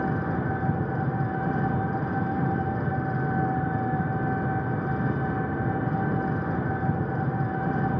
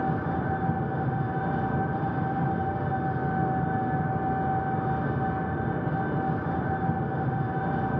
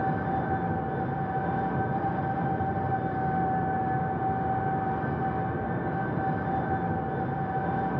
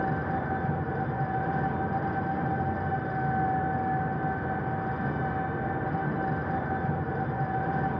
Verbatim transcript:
(no speech)